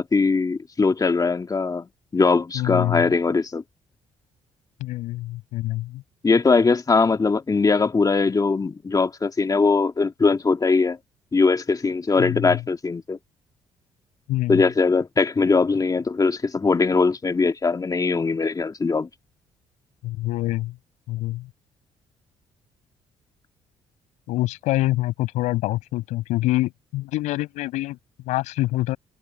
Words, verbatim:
ही slow चल रहा है उनका जॉब्स का हम्म। हायरिंग और ये सब। हम्म। हम्म। ये तो आई गेस हाँ, मतलब इंडिया का पूरा ये जो जॉब्स का सीन है वो इन्फ्लुएंस होता ही है यूएस के सीन से और हम्म। इंटरनेशनल सीन से। तो हम्म। जैसे अगर टेक में जॉब्स नहीं है तो फिर उसके सपोर्टिंग रोल्स में भी एचआर में नहीं होंगी मेरे ख्याल से जॉब्स। हम्म। हम्म। उसका ही मेरे को थोड़ा डाउटफुल था, क्योंकि इंजीनियरिंग में भी मास रिक्रूटर